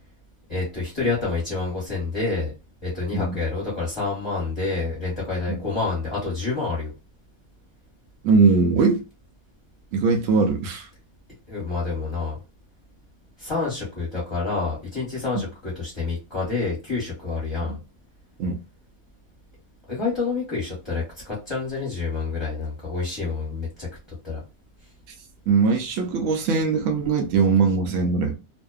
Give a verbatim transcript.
えっとひとり頭いちまんごせんで、えっとにはくやろう。だからさんまんでレンタカー代ごまんで、あとじゅうまんあるよ。うん、おい、意外とある。えまあでもな、さん食だからいちにちさん食食うとしてみっかできゅう食あるやん。うん。意外と飲み食いしとったら使っちゃうんじゃね？ じゅう 万ぐらい。なんか美味しいもんめっちゃ食っとったら。まあ、一食ごせんえんで考えてよんまんごせん円ぐらい。